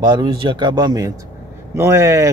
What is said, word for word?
barulhos de acabamento. Não é